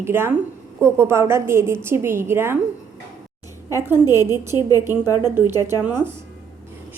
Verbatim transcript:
গ্রাম, cocoa powder দিয়ে দিচ্ছি বিশ গ্রাম। এখন দিয়ে দিচ্ছি বেকিং পাউডার দুই চা চামচ।